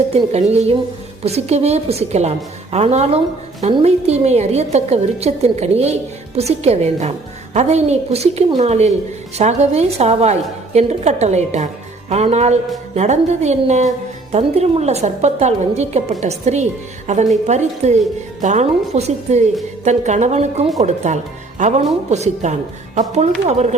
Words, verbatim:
கனியையும் புசிக்கவே புசிக்கலாம். ஆனாலும் நன்மை தீமை அறியத்தக்க விருட்சத்தின் கனியை புசிக்க வேண்டாம். அதை நீ புசிக்கும் நாளில் சாகவே சாவாய் என்று கட்டளையிட்டார். ஆனால் நடந்தது என்ன? தந்திரமுள்ள சர்ப்பத்தால் வஞ்சிக்கப்பட்ட ஸ்திரீ அதனை பறித்து தானும் புசித்து தன் கணவனுக்கும் கொடுத்தாள். அவனும் புசித்தான். அப்பொழுது அவர்கள்